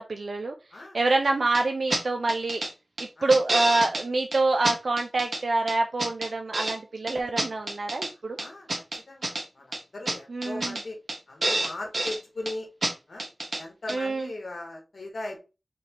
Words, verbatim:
పిల్లలు ఎవరన్నా మారి మీతో మళ్ళీ ఇప్పుడు ఆహ్, మీతో ఆ కాంటాక్ట్, ఆ ర్యాపో ఉండడం అలాంటి పిల్లలెవరన్నా ఉన్నారా ఇప్పుడు? ఆ! ఖచ్చితంగా. వాళ్ళందరూ హ్మ్. ఎంతోమంది అందరూ మార్పు తెచ్చుకుని ఆ! ఎంతమంది హ్మ్. ఆహ్, ఇదై